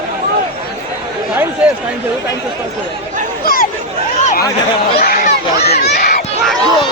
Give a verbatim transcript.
Time says, time says, time says.